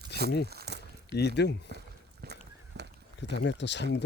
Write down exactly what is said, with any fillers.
팀이 이 등, 그 다음에 또 삼 등.